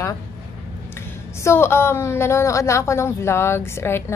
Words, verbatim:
So, um, nanonood lang ako ng vlogs right